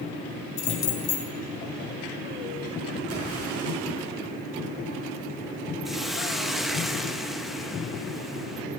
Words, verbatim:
(no speech)